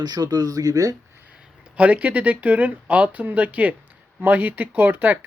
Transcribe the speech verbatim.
şu hızlı gibi. Hareket dedektörün altındaki manyetik korteks